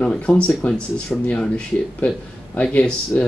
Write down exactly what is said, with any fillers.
economic consequences from the ownership, but I guess uh,